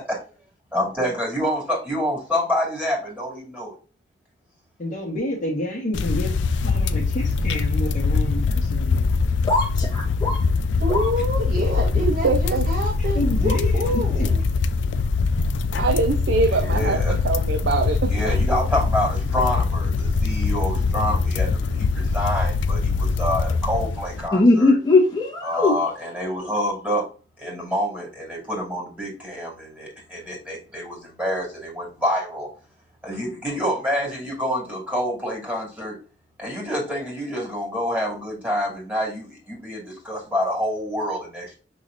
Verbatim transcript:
I'm telling you, because you own some, you own somebody's app and don't even know it. And don't be at the game and get on the kiss cam with the wrong person. Oh yeah, didn't that just happen? I didn't see it, but my yeah. husband told me about it. Yeah, you know, I'm talking about astronomers. The C E O of astronomy had to, he resigned, but he was uh, at a Coldplay concert, uh, and they was hugged up in the moment, and they put him on the big cam, and it, and it, they they was embarrassed, and it went viral. And you, can you imagine you going to a Coldplay concert, and you just thinking you just gonna go have a good time, and now you you being discussed by the whole world the next